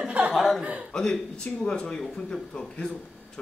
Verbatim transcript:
말하는 거. 아, 근데 이 친구가 저희 오픈 때부터 계속